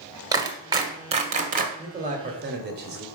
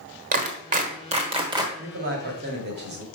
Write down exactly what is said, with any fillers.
Nikolai Parfenovich is